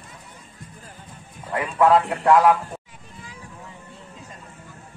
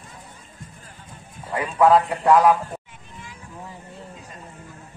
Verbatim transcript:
Lemparan ke dalam.